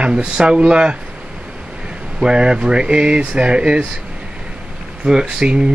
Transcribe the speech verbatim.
and the solar, wherever it is, there it is, virtually